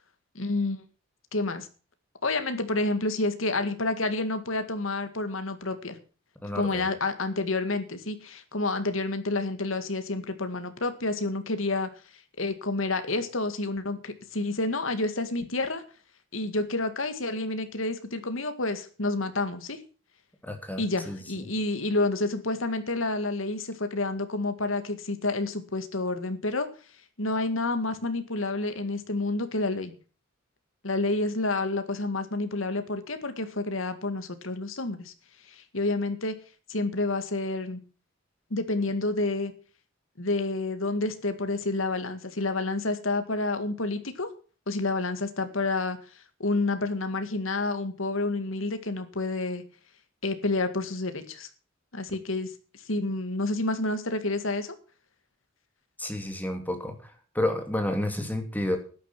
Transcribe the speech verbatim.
Mm, ¿qué más? Obviamente, por ejemplo, si es que alguien, para que alguien no pueda tomar por mano propia, Un como orden. era a- anteriormente, ¿sí? Como anteriormente la gente lo hacía siempre por mano propia, si uno quería eh, comer a esto, o si uno no que- si dice, no, ah, yo esta es mi tierra y yo quiero acá, y si alguien viene y quiere discutir conmigo, pues nos matamos, ¿sí? Y Acá, ya, sí, y, sí. y, y luego entonces supuestamente la, la ley se fue creando como para que exista el supuesto orden, pero no hay nada más manipulable en este mundo que la ley. La ley es la, la cosa más manipulable. ¿Por qué? Porque fue creada por nosotros los hombres. Y obviamente siempre va a ser dependiendo de, de dónde esté, por decir, la balanza. Si la balanza está para un político o si la balanza está para una persona marginada, un pobre, un humilde que no puede eh, pelear por sus derechos. Así que es- si, no sé si más o menos te refieres a eso. Sí, sí, sí, un poco. Pero bueno, en ese sentido.